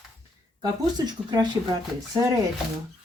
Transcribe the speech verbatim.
Капусточку краще брати середню.